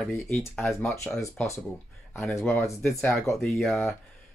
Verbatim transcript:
maybe eat as much as possible. And as well, as I did say, I got the uh,